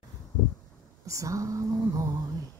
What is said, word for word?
За луною